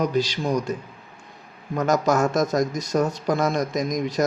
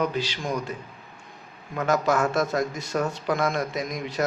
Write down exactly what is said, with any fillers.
भीष्म होते. मला पाहताच अगदी सहजपणानं त्यांनी विचारलं,